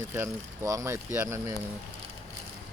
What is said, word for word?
แผ่นกรองไม้เตียนอันหนึ่ง